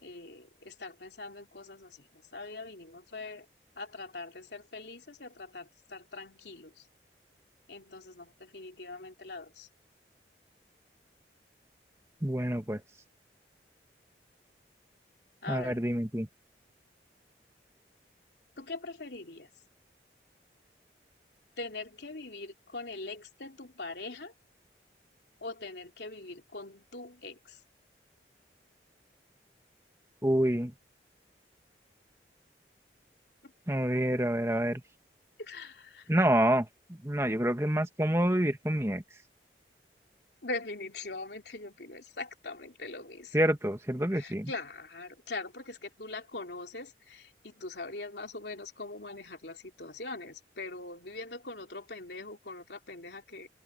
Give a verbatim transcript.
eh, estar pensando en cosas así. En esta vida vinimos fue a tratar de ser felices y a tratar de estar tranquilos. Entonces no, definitivamente la dos. Bueno, pues, a Ahora, ver, dime tú. ¿tú qué preferirías? ¿Tener que vivir con el ex de tu pareja o tener que vivir con tu ex? Uy, a ver, a ver, a ver. No, no, yo creo que es más cómodo vivir con mi ex. Definitivamente yo opino exactamente lo mismo. Cierto, cierto que sí. Claro, claro, porque es que tú la conoces y tú sabrías más o menos cómo manejar las situaciones, pero viviendo con otro pendejo, con otra pendeja que